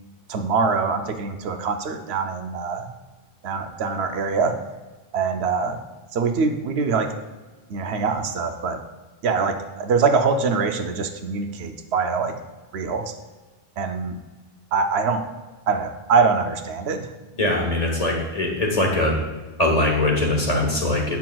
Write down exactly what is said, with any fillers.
tomorrow I'm taking him to a concert down in uh, down down in our area, and uh, so we do we do like you know hang out and stuff. But yeah, like there's like a whole generation that just communicates via like reels, and I, I don't I don't know I don't understand it. Yeah, I mean it's like it, it's like a a language in a sense, like. It,